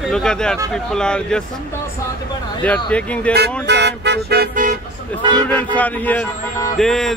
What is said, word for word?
Look at that, people are just, they are taking their own time protesting. The students are here. They